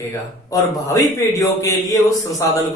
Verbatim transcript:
और भावी पीढ़ियों के लिए उस संसाधन